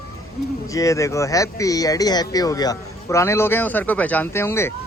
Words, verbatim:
ये देखो happy, AD happy हो गया। पुराने लोग हैं वो सर को पहचानते होंगे।